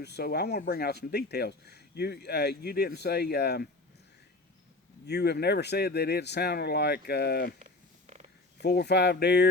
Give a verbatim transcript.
So I want to bring out some details. You uh, you didn't say, um, you have never said that it sounded like uh, four or five deer